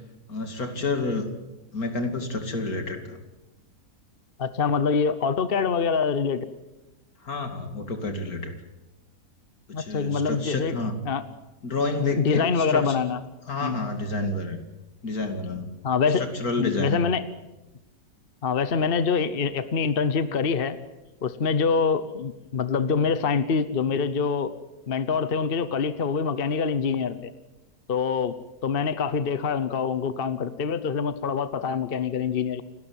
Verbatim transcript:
Structure, mechanical structure related था। अच्छा, मतलब ये ऑटो कैड वगैरह रिलेटेड। हाँ हाँ, ऑटो कैड रिलेटेड कुछ अच्छा, मतलब जैसे स्ट्रक्चर, हाँ ड्राइंग देख के डिजाइन वगैरह स्ट्रक्चर। बनाना। हाँ हाँ, डिजाइन वगैरह, डिजाइन हाँ बनाना, वैसे स्ट्रक्चरल वैसे डिजाइन। मैंने हाँ वैसे मैंने जो इ- इ- अपनी इंटर्नशिप करी है उसमें जो मतलब जो मेरे साइंटिस्ट जो मेरे जो मेंटोर थे उनके जो कलीग थे वो भी मैकेनिकल इंजीनियर थे। तो तो मैंने काफ़ी देखा है उनका उनको काम करते हुए, तो इसलिए मुझे थोड़ा बहुत पता है मैकेनिकल इंजीनियरिंग।